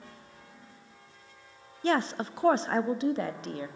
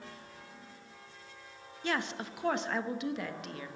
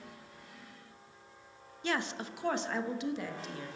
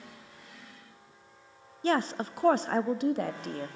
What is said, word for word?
Yes, of course I will do that, dear.